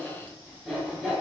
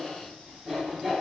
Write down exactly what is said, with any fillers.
(no speech)